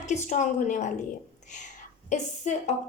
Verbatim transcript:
आपकी स्ट्रांग होने वाली है। इस